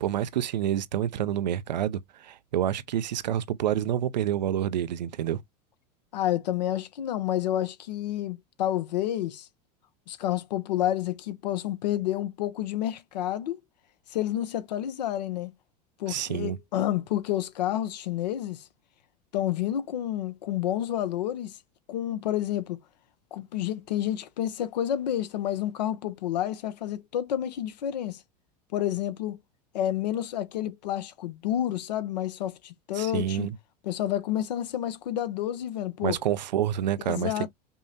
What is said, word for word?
por mais que os chineses estão entrando no mercado, eu acho que esses carros populares não vão perder o valor deles, entendeu? Ah, eu também acho que não, mas eu acho que talvez os carros populares aqui possam perder um pouco de mercado se eles não se atualizarem, né? Porque, Sim, porque os carros chineses estão vindo com, com bons valores, com, por exemplo, com- gen- tem gente que pensa que é coisa besta, mas num carro popular isso vai fazer totalmente diferença. Por exemplo, é menos aquele plástico duro, sabe? Mais soft touch. sim. O pessoal vai começando a ser mais cuidadoso e vendo, Mais pô, conforto, né, cara? Mais, te- exato.